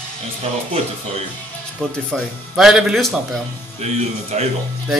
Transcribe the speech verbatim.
Den spelar Spotify. Spotify. Vad är det vi lyssnar på? Det är Gyllene Tider.